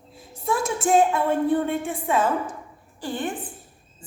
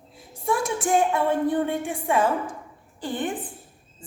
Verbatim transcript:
So today our new letter sound is